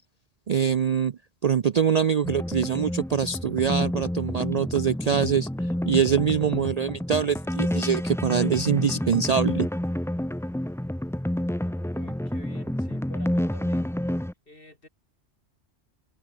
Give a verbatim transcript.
Em, por ejemplo, tengo un amigo que lo utiliza mucho para estudiar, para tomar notas de clases, y es el mismo modelo de mi tablet y dice que para él es indispensable. Qué bien, sí, para mí también. Eh,